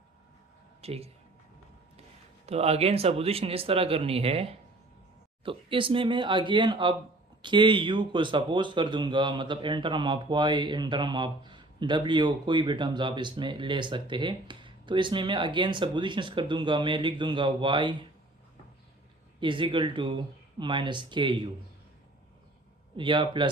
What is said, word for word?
ठीक है, तो अगेन सपोजिशन इस तरह करनी है। तो इसमें मैं अगेन अब के यू को सपोज कर दूंगा, मतलब in term of Y, in term of W, कोई भी टर्म्स आप इसमें ले सकते हैं। तो इसमें मैं अगेन सपोजिशंस कर दूंगा, मैं लिख दूंगा Y is equal to minus के यू या प्लस